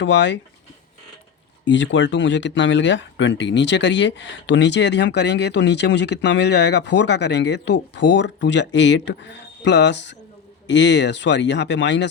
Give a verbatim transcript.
X Y is equal to मुझे कितना मिल गया ट्वेंटी। नीचे करिए तो नीचे यदि हम करेंगे तो नीचे मुझे कितना मिल जाएगा, फोर का करेंगे तो फोर टू जा एट प्लस ए सॉरी यहाँ पे माइनस